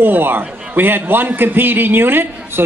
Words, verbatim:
Four. We had one competing unit, so